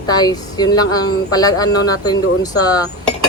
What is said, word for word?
Guys, yun lang ang palag ano natin doon sa